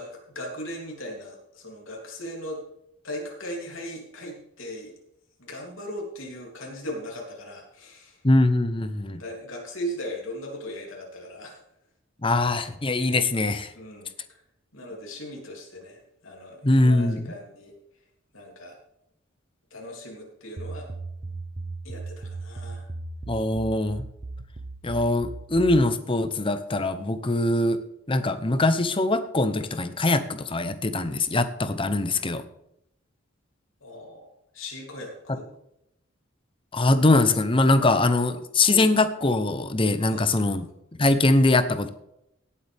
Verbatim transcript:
学連みたいなその学生の体育会に入入って頑張ろうっていう感じでもなかったから、うんうんうんうん。だ学生時代はいろんなことをやりたかったから、ああ、いや、いいですね。うん、なので趣味としてね、あのう暇な時間ん。になんか楽しむっていうのはやってたかな。おー。いや、海のスポーツだったら僕、なんか昔小学校の時とかにカヤックとかはやってたんです。やったことあるんですけど。おー、シーカヤック。ああ、どうなんですかね。まあ、なんか、あの、自然学校で、なんかその、体験でやったこと